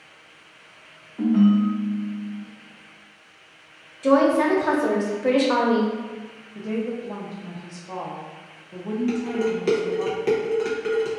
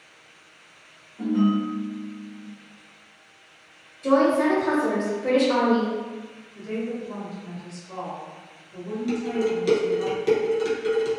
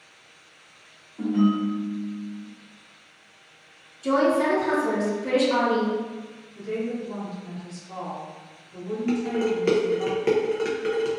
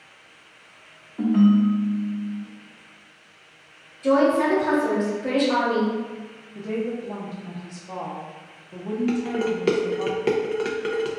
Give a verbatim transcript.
Join seventh Hussars, British Army. The day the plant met his fall, the wooden table was